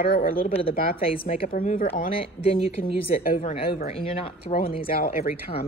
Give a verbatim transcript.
or a little bit of the Bi-Phase makeup remover on it, then you can use it over and over and you're not throwing these out every time.